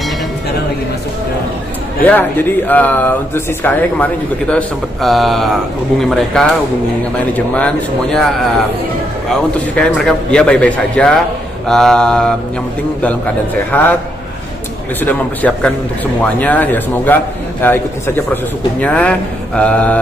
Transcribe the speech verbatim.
Ini kan sekarang lagi masuk ke ya, jadi uh, untuk si Sky kemarin juga kita sempat uh, hubungi mereka, hubungi manajemen, semuanya uh, uh, untuk si Sky mereka dia baik-baik saja, uh, yang penting dalam keadaan sehat. Dia sudah mempersiapkan untuk semuanya, ya semoga uh, ikutin saja proses hukumnya. Uh,